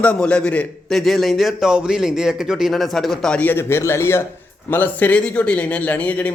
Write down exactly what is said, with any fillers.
ਦਾ ਮੁੱਲ ਹੈ ਵੀਰੇ ਤੇ ਜੇ ਲੈਂਦੇ ਟੌਪ ਦੀ ਲੈਂਦੇ ਇੱਕ ਝੋਟੀ ਇਹਨਾਂ ਨੇ ਸਾਡੇ ਕੋਲ ਤਾਜੀ ਅੱਜ ਫੇਰ ਲੈ ਲਈ ਆ मतलब सिरे की झोटी लेने लैनी है जी